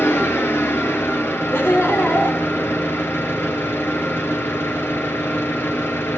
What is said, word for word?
(no speech)